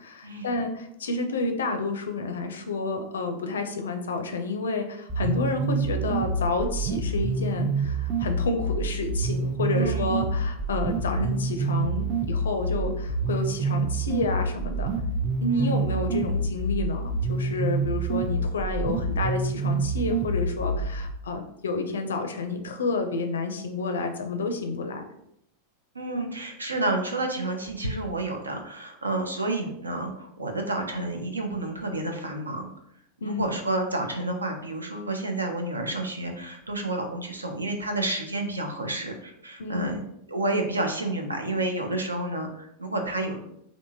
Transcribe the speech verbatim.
但其实对于大多数人来说，呃，不太喜欢早晨，因为很多人会觉得早起是一件很痛苦的事情，或者说，呃，早晨起床以后就会有起床气啊什么的。你有没有这种经历呢？就是比如说你突然有很大的起床气，或者说，呃，有一天早晨你特别难醒过来，怎么都醒不来。嗯，是的，你说到起床气，其实我有的，嗯，所以呢，我的早晨一定不能特别的繁忙。如果嗯说早晨的话，比如说现在我女儿上学都是我老公去送，因为他的时间比较合适。嗯，嗯，我也比较幸运吧，因为有的时候呢，如果他有